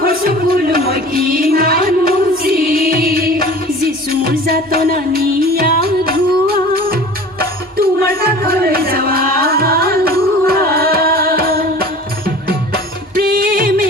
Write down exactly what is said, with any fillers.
ফসফুল মদিনার মসজিদ যিশু মোর যাতনা নিয়া ধোয়া তোমার কাছে যাওয়া